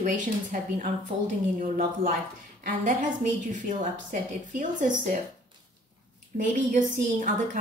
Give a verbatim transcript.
situations have been unfolding in your love life, and that has made you feel upset. It feels as if maybe you're seeing other